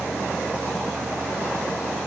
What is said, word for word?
(no speech)